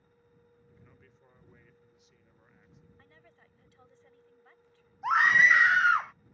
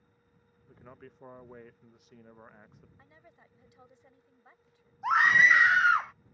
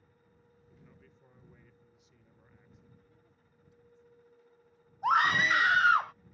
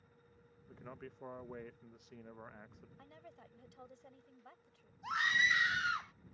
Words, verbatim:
We cannot be far away from the scene of our accident. I never thought you had told us anything but the truth.